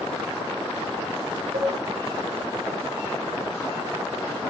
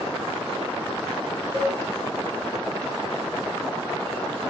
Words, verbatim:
(no speech)